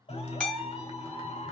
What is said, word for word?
(no speech)